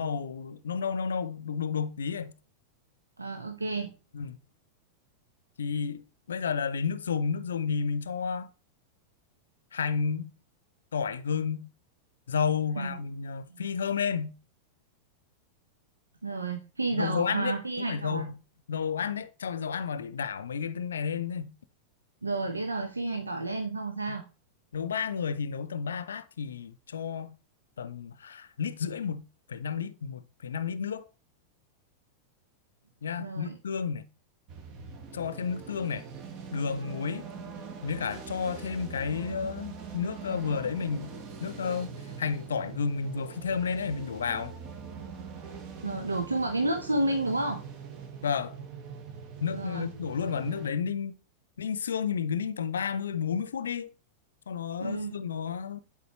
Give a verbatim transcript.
màu nâu nâu nâu nâu đục đục đục tí ấy. Ờ, ok. Ừ. Thì bây giờ là đến nước dùng. Nước dùng thì mình cho hành, tỏi, gừng, dầu và Hành ờ, phi thơm lên. rồi phi Dầu dầu dầu ăn đấy, phi không phải hành tỏi. dầu dầu ăn đấy, cho dầu ăn vào để đảo mấy cái tên này lên đấy. Rồi biết rồi, phi hành tỏi lên không sao. Nấu ba người thì nấu tầm ba bát thì cho tầm lít rưỡi, một phẩy năm lít, một phẩy năm lít nước nhá. Nước Rồi tương này, cho thêm nước tương này, đường, muối, với cả cho thêm cái ờ, nước ờ, vừa đấy mình, nước ờ, hành tỏi gừng mình vừa phi thơm lên đấy mình đổ vào. rồi đổ chung vào cái nước xương ninh đúng không? Vâng, nước ờ, Rồi. đổ luôn vào nước đấy, ninh ninh xương thì mình cứ ninh tầm ba mươi bốn mươi phút đi cho nó Ừ. xương nó